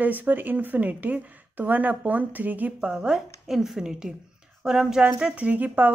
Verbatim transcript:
इस पर इन्फिनिटी, तो वन अपॉन थ्री की पावर इन्फिनिटी। और हम जानते हैं थ्री की पावर